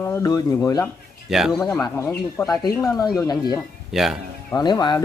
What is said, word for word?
nó đưa nhiều người lắm. Dạ. Đưa mấy cái mặt mà có tai tiếng nó nó vô nhận diện. Dạ. Còn nếu mà